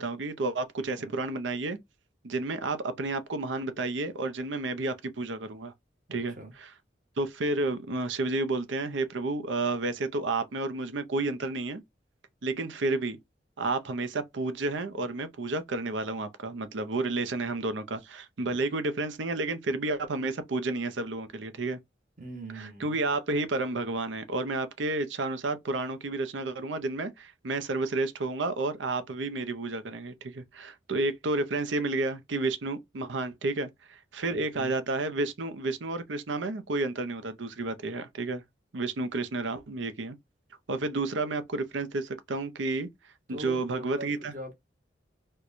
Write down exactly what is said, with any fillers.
होगी, तो आप कुछ ऐसे पुराण बनाइए जिनमें आप अपने आप को महान बताइए और जिनमें मैं भी आपकी पूजा करूंगा। ठीक है। अच्छा। तो फिर अ, शिव जी बोलते हैं, हे प्रभु, अ, वैसे तो आप में और मुझ में कोई अंतर नहीं है, लेकिन फिर भी आप हमेशा पूज्य हैं और मैं पूजा करने वाला हूँ आपका, मतलब वो रिलेशन है हम दोनों का। भले ही कोई डिफरेंस नहीं है, लेकिन फिर भी आप हमेशा पूज्य नहीं है सब लोगों के लिए। ठीक है। हम्म। क्योंकि आप ही परम भगवान हैं और मैं आपके इच्छा अनुसार पुराणों की भी रचना करूंगा जिनमें मैं सर्वश्रेष्ठ होऊंगा और आप भी मेरी पूजा करेंगे। ठीक है। तो एक तो रेफरेंस ये मिल गया कि विष्णु महान। ठीक है। फिर एक आ जाता है विष्णु विष्णु और कृष्णा में कोई अंतर नहीं होता, दूसरी बात ये है। ठीक है। विष्णु कृष्ण राम ये किया। और फिर दूसरा मैं आपको रेफरेंस दे सकता हूँ कि तो जो भगवत मतलब गीता। जब